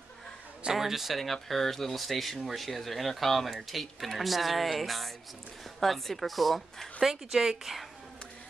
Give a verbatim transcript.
So and we're just setting up her little station where she has her intercom and her tape and her nice. scissors and knives. And well, that's super cool. Thank you, Jake.